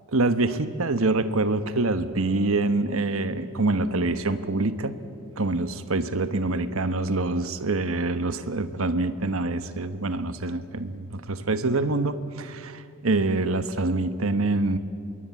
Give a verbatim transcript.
Las viejitas, yo recuerdo que las vi en, eh, como en la televisión pública, como en los países latinoamericanos los, eh, los eh, transmiten a veces, bueno, no sé, en otros países del mundo, eh, las transmiten en